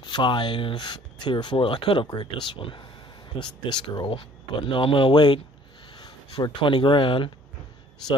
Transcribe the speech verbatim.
five, tier four. I could upgrade this one, this this girl, but no, I'm gonna wait for twenty grand.